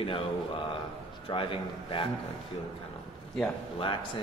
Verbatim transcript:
You know, uh, driving back, like feeling kind of yeah. relaxing.